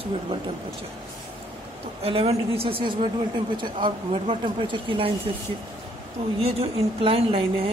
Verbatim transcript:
Weight by temperature. तो eleven degree Celsius weight by temperature. आप weight by temperature की line set की, तो ये जो इंक्लाइन लाइनें हैं